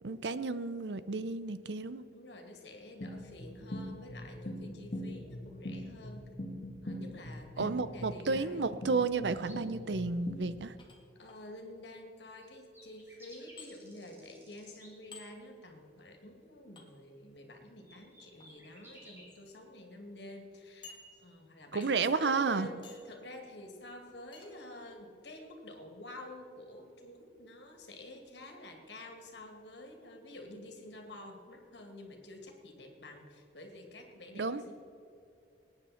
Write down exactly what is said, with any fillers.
cá nhân rồi đi này kia đúng không? Đúng rồi, nó sẽ đỡ phiền hơn, với lại nhiều khi chi phí nó cũng rẻ hơn. Ờ, nhất là Ủa Linh một đang một đi tuyến làm. một tour như vậy khoảng bao nhiêu tiền Việt á? Ờ, Linh đang coi cái chi phí ví dụ như là Đại Giang Shangri-La nó tầm khoảng mười, mười bảy, mười tám triệu gì đó cho một tour sáu ngày năm đêm. Ờ, hoặc là Cũng bảy ngày rẻ quá sáu ha. đêm. Thực ra thì so với ờ, cái mức độ wow của Trung Quốc nó sẽ khá là cao so với ờ, ví dụ như đi Singapore mắc hơn nhưng mà chưa chắc gì đẹp bằng, bởi vì các vẻ đẹp nó Đúng.